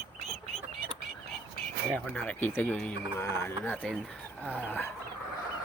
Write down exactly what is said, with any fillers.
Kaya kung nakikita nyo yung mga ano natin, ah,